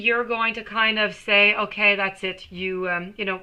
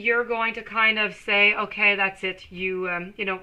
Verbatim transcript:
you're going to kind of say, okay, that's it. You, um, you know,